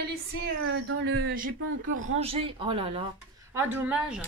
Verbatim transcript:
Laissé euh, dans le... J'ai pas encore rangé. Oh là là. Ah, dommage.